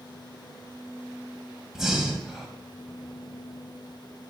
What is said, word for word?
(no speech)